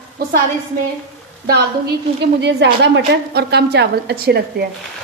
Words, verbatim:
वो सारे इसमें डाल दूंगी, क्योंकि मुझे ज़्यादा मटर और कम चावल अच्छे लगते हैं।